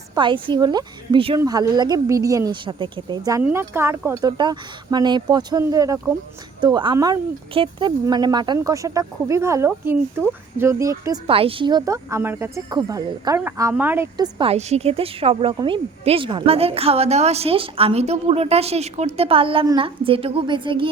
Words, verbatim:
Spicy হলে ভীষণ ভালো লাগে বিরিয়ানির সাথে খেতে। জানি না কার কতটা মানে পছন্দ এরকম, তো আমার ক্ষেত্রে মানে মাটন কষাটা খুবই ভালো, কিন্তু যদি একটু স্পাইসি হতো আমার কাছে খুব ভালো লাগে, কারণ আমার একটু স্পাইসি খেতে সব রকমই বেশ ভালো। আমাদের খাওয়া দাওয়া শেষ, আমি তো পুরোটা শেষ করতে পারলাম না, যেটুকু বেঁচে গিয়ে